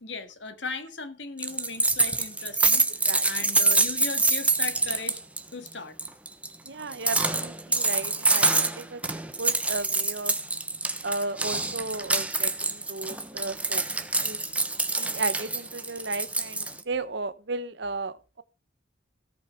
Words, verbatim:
Yes, uh, trying something new makes life interesting, Exactly. and uh, use your gifts that courage to start. Yeah, you're absolutely right. I think a good uh, way of uh, also uh, getting those uh, soaps is be added into your life, and they o- will uh,